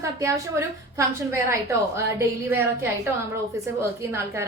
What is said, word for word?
അത്യാവശ്യം ഒരു function wear ആയിട്ടോ ഡെയിലി വെയർ ഒക്കെ ആയിട്ടോ നമ്മൾ ഓഫീസിൽ വർക്ക് ചെയ്യുന്ന ആൾക്കാർ